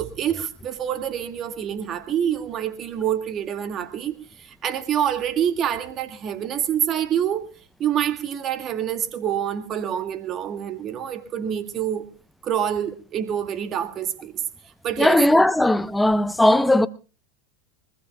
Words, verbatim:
If before the rain you're feeling happy, you might feel more creative and happy. And if you're already carrying that heaviness inside you, you might feel that heaviness to go on for long and long, and you know, it could make you crawl into a very darker space. But Yeah, we yes, have some uh, songs about